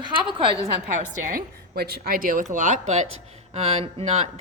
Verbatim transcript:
I have a cryo design power steering, which I deal with a lot, but uh, not